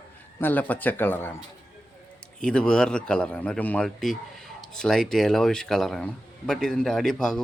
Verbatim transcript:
നല്ല പച്ച കളറാണ്. ഇത് വേറൊരു കളറാണ്, ഒരു മൾട്ടി സ്ലൈറ്റ് യെലോയിഷ് കളറാണ്. ബട്ട് ഇതിൻ്റെ അടിഭാഗം